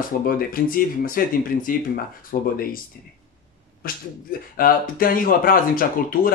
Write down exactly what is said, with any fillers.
slobode, principima, svetim principima slobode istine. Ta njihova praznična kultura